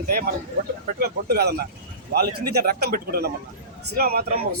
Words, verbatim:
అంటే మనం పెట్టుకునే బొట్టు కాదన్న, వాళ్ళు చిందించిన రక్తం పెట్టుకుంటున్నామన్నా. సినిమా మాత్రం